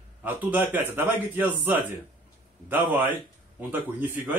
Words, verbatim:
Оттуда опять, а давай, говорит, я сзади. Давай. Он такой, нифига